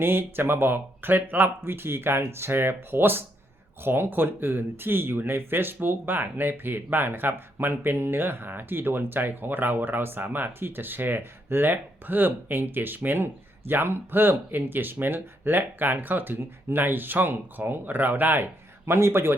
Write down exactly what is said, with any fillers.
นี้จะมาบอกเคล็ดลับวิธีการแชร์โพสต์ของคนอื่นที่อยู่ใน Facebook บ้างในเพจบ้างนะครับมันเป็นเนื้อหาที่โดนใจของเราเราสามารถที่จะแชร์และเพิ่ม engagement ย้ำเพิ่ม engagement และการเข้าถึงในช่องของเราได้มันมีประโยชน์